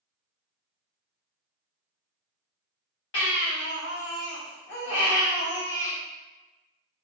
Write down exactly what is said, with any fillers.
(no speech)